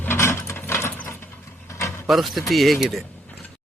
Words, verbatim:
ಪರಿಸ್ಥಿತಿ ಹೇಗಿದೆ?